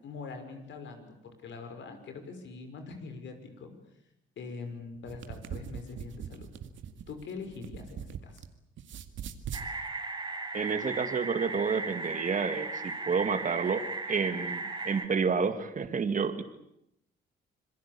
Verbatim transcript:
moralmente hablando, porque la verdad creo que sí mataría el gatico em, para estar tres meses bien de salud. ¿Tú qué elegirías en ese caso? En ese caso yo creo que todo dependería de si puedo matarlo en, en privado. Yo,